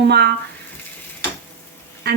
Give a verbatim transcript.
মা